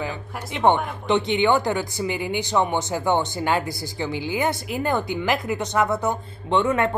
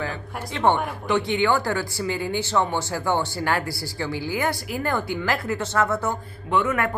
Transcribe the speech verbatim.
Λοιπόν, το κυριότερο της σημερινής όμως εδώ συνάντησης και ομιλίας είναι ότι μέχρι το Σάββατο μπορούν να